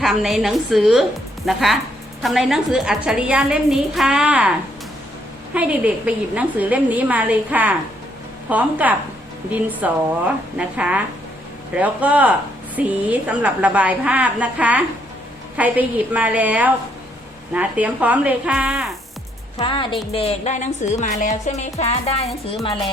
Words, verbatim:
ทำในหนังสือนะคะทำในหนังสืออัจฉริยะเล่มนี้ค่ะให้เด็กๆไปหยิบหนังสือเล่มนี้มาเลยค่ะพร้อมกับดินสอนะคะแล้วก็สีสำหรับระบายภาพนะคะใครไปหยิบมาแล้วนะเตรียมพร้อมเลยค่ะค่ะเด็กๆได้หนังสือมาแล้วใช่ไหมคะได้หนังสือมาแล้ว